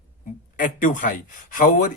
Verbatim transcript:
active high. However,